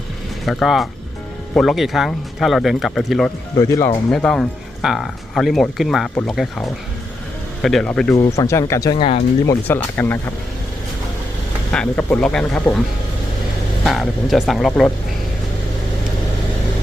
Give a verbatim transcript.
แล้วก็ปลดล็อกอีกครั้งถ้าเราเดินกลับไปที่รถโดยที่เราไม่ต้องอ่าเอารีโมทขึ้นมาปลดล็อกให้เขาแล้วเดี๋ยวเราไปดูฟังก์ชันการใช้งานรีโมทอิสระกันนะครับอ่านี่ก็ปลดล็อกแล้วนะครับผมอ่าเดี๋ยวผมจะสั่งล็อกรถ